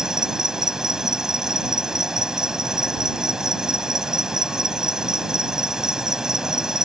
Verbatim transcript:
(no speech)